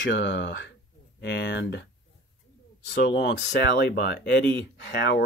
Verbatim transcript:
Uh, and So Long Sally by Eddie Howard.